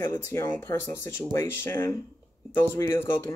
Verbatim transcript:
Tailor to your own personal situation. Those readings go through